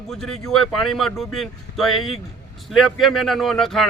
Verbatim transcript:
ગુજરી ગયું હોય પાણીમાં ડૂબીને તો એ સ્લેબ કેમ એના નો નખાણ